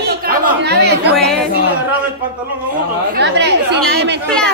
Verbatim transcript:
Pues, si nadie me